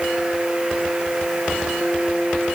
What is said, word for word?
(no speech)